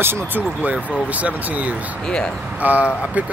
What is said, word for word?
Professional tuba player for over seventeen years. Yeah. Uh, I picked up